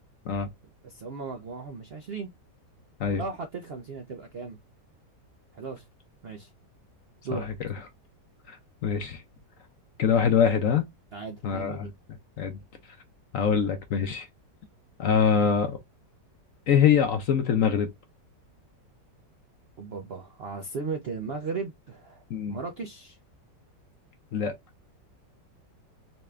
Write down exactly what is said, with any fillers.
اه. بس هم مجموعهم مش عشرين. ايوه لو حطيت خمسين هتبقى كام؟ حداشر. ماشي. دور. صح كده. ماشي كده، واحد واحد ها. تعادل يلا آه. بينا. هقول لك ماشي. آه. ايه هي عاصمة المغرب؟ بابا عاصمة المغرب. مم. مراكش. لا.